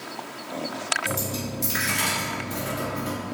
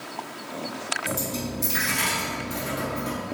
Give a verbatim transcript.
(no speech)